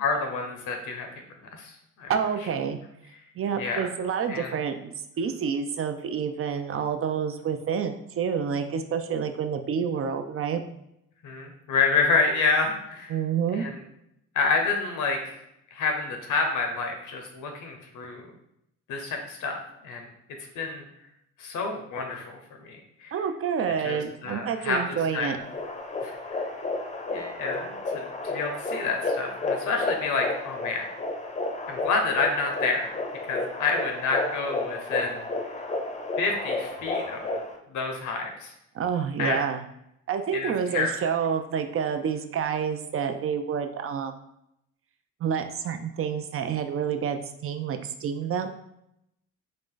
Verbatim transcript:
are the ones that do have paper nests. I'm Oh, pretty sure. okay. Yeah, Yeah, there's a lot of and different species of even all those within too, like especially like in the bee world, right? mhm, right, right, right, yeah. Mhm. And I I've been like having the time of my life just looking through this type of stuff, and it's been so wonderful for me Oh, to just good. I'm uh, glad you're have this enjoying it. time, yeah, to to be able to see that stuff, and especially be like, oh man, I'm glad that I'm not there because I would not go within fifty feet of those hives Oh, ever. yeah. I think It there is was a terrifying. show of like uh, these guys that they would um let certain things that had really bad sting like sting them.